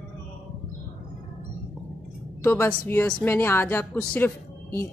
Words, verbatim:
तो बस व्यूअर्स, मैंने आज आपको सिर्फ